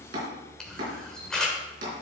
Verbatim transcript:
(no speech)